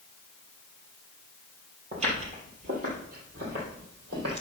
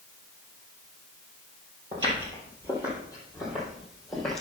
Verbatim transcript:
(no speech)